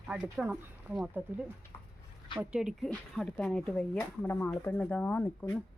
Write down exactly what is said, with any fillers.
അടുക്കണം. അപ്പോൾ മൊത്തത്തിൽ ഒറ്റയടിക്ക് അടുക്കാനായിട്ട് വയ്യ. നമ്മുടെ മാളപ്പെണ്ണ് ഇതാ നിൽക്കുന്നു.